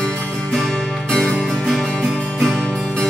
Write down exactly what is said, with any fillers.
(no speech)